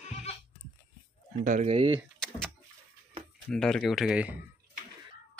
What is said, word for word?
डर गई, डर के उठ गई।